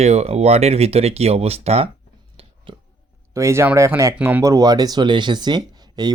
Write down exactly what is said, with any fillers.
ওয়ার্ডের ভিতরে কি অবস্থা। তো এই যে আমরা এখন এক নম্বর ওয়ার্ডে চলে এসেছি। এই